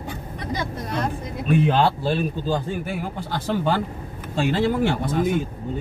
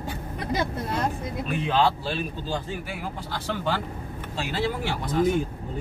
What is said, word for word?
Ada teras. Oh iya, lain kudu asli teh pas asam ban. Taina nya mah nya pas asam.